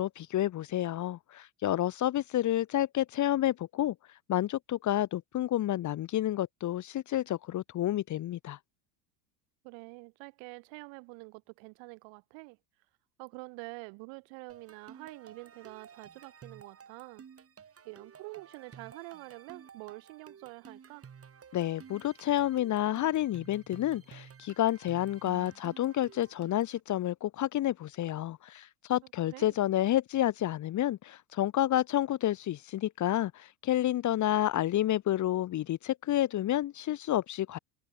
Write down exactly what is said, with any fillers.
비교해 보세요. 여러 서비스를 짧게 체험해 보고 만족도가 높은 곳만 남기는 것도 실질적으로 도움이 됩니다. 그래, 짧게 체험해보는 것도 괜찮을 것 같아. 아, 그런데 무료 체험이나 할인 이벤트가 자주 바뀌는 것 같아. 이런 프로모션을 잘 활용하려면 뭘 신경 써야 할까? 네, 무료 체험이나 할인 이벤트는 기간 제한과 자동 결제 전환 시점을 꼭 확인해 보세요. 첫 아, 결제 그래. 전에 해지하지 않으면 정가가 청구될 수 있으니까 캘린더나 알림 앱으로 미리 체크해 두면 실수 없이